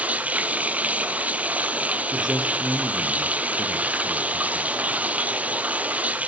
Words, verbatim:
It just ending didn't feel impossible.